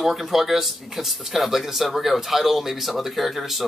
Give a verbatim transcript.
work in progress. It's kind of like I said, we're going to have a title, maybe some other characters. So